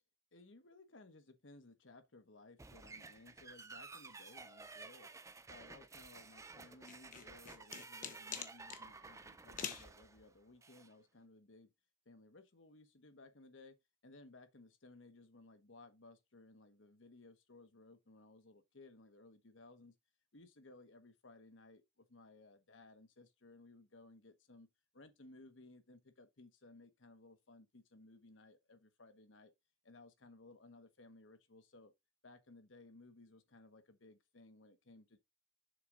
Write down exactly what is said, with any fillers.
It you really kinda just depends the chapter of life that I'm in. So, like, back in the day when I was little, uh, that was kinda like my family movie era, where we used to go to the movies and and and watch it every other weekend. That was kind of a big family ritual we used to do back in the day. And then back in the Stone Ages when, like, Blockbuster and, like, the video stores were open when I was a little kid in, like, the early two thousands, we used to go, like, every Friday night with my, uh, dad and sister, and we would go and get some rent a movie, then pick up pizza and make kind of a little fun pizza movie night every Friday night, and that was kind of a little another family ritual. So back in the day, movies was kind of like a big thing when it came to